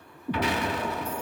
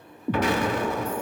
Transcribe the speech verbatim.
(no speech)